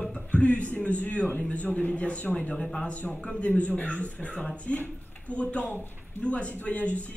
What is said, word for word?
plus ces mesures, les mesures de médiation et de réparation, comme des mesures de justice restaurative. Pour autant, nous, à Citoyens Justice,